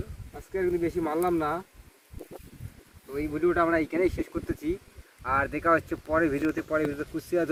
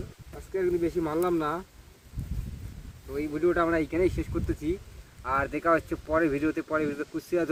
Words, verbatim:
আজকে কিন্তু বেশি মারলাম না, তো এই ভিডিওটা আমরা এখানেই শেষ করতেছি। আর দেখা হচ্ছে পরের ভিডিওতে। পরের ভিডিওতে কুষ্টিয়া